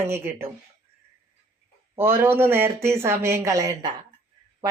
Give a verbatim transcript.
കിട്ടും. ഓരോന്ന് നേരത്തെ സമയം കളയണ്ട.